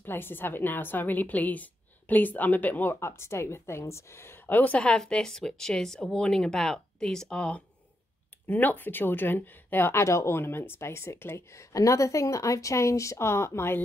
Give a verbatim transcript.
places have it now, so I'm really pleased pleased that I'm a bit more up to date with things. I also have this, which is a warning about these are not for children, they are adult ornaments basically. Another thing that I've changed are my